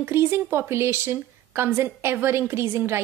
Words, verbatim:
increasing population comes an ever-increasing rise